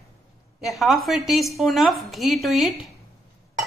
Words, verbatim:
A half a teaspoon of ghee to it.